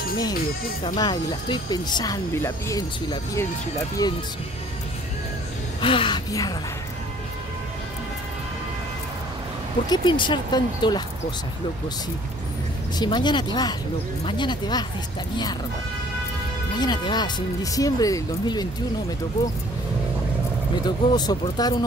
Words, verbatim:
medio, puta madre, la estoy pensando y la pienso y la pienso y la pienso. Ah, mierda. ¿Por qué pensar tanto las cosas, loco? Si, si mañana te vas, loco, mañana te vas de esta mierda. Mañana te vas. En diciembre del dos mil veintiuno me tocó, me tocó soportar uno